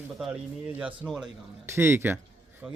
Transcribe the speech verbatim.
ਬਤਾਲੀ ਨਹੀਂ, ਇਹ ਯਸ ਨੋ ਵਾਲਾ ਹੀ ਕੰਮ ਹੈ। ਠੀਕ ਹੈ।